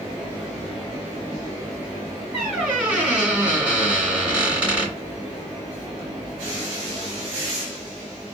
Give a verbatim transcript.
(no speech)